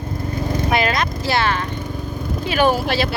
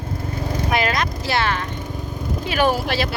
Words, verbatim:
ไปรับยาที่โรงพยาบาล